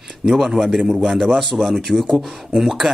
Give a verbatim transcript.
niyo bantu ba mbere mu Rwanda basobanukiwe ko umukandida